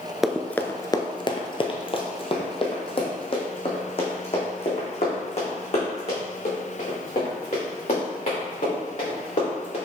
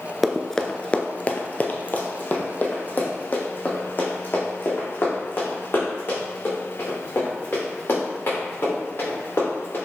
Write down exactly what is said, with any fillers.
(no speech)